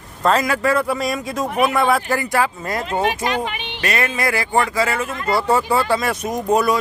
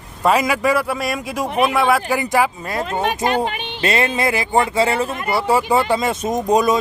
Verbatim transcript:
fine નથી ભર્યો તમે એમ કીધું ફોનમાં વાત કરીને ચાપ મેં જોઉં છું બેન મેં રેકોર્ડ કરેલું છું જોતો તો તમે શું બોલો